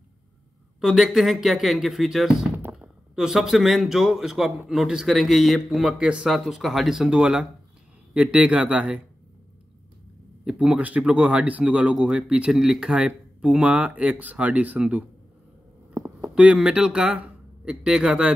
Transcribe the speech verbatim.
तो देखते हैं क्या क्या इनके फीचर्स। तो सबसे मेन जो इसको आप नोटिस करेंगे, ये पूमा के साथ उसका हार्डी संधू वाला ये टैग आता है। ये पूमा का स्ट्रिप लोगो, हार्डी संधू का लोगो है, पीछे लिखा है पूमा एक्स हार्डी संधू। तो ये मेटल का एक टैग आता है